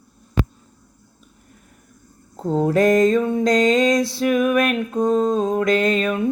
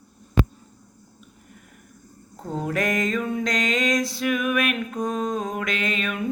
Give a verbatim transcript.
കൂടെയുണ്ടേശുവൻ കൂടെയുണ്ട്